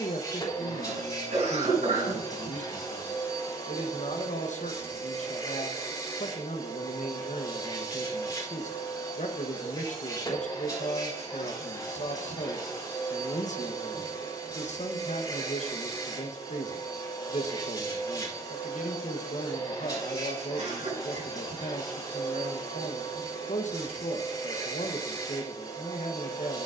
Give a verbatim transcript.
We have fifteen minutes to resolve these puzzles. It is not at all certain we shall have such a number when the main journey is undertaken at sea, what with its mixture of vegetable pie, terraformed soft toast, and mincemeat bread. A sun-tapped musician prevents freezing. This according to Glenn. After getting things going at the hut, I walked over and suggested that Kenneth should come around the corner closer to shore. That's wonderful, Kate, but am I having fun?